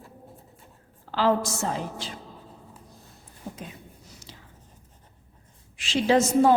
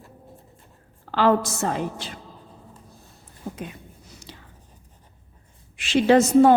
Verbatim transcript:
outside. Okay. She does not